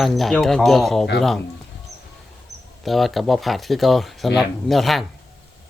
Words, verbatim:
ทางใหญ่ก็เกี่ยวขอพี่น้องแต่ว่ากับบ่ผาดที่ก็สำหรับแนวทาง